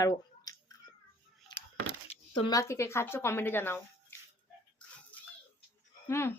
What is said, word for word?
পারবো। তোমরা কে কে খাচ্ছ কমেন্টে জানাও। হুম